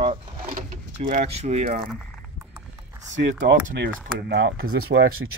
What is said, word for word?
to actually um, see if the alternator is putting out, because this will actually